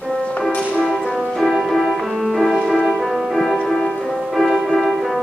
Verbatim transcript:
(no speech)